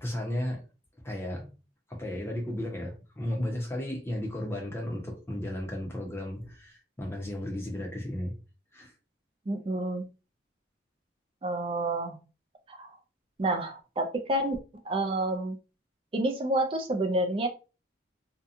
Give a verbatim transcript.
kesannya kayak apa ya, tadi aku bilang ya, banyak sekali yang dikorbankan untuk menjalankan program makan siang bergizi gratis ini. Mm-hmm. Uh, nah, tapi kan um, ini semua tuh sebenarnya